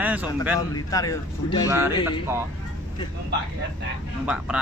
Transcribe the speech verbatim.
somben Blitar ya. Dua hari teko. Numpak ya. Numpak